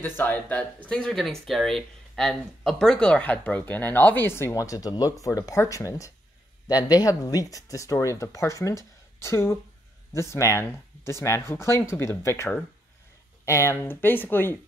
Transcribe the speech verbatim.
decide that things are getting scary and a burglar had broken and obviously wanted to look for the parchment. Then they had leaked the story of the parchment to this man, this man who claimed to be the vicar. And basically,